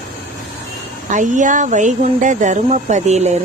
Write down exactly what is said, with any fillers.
ஐயா வைகுண்ட தருமபதியிலிருந்து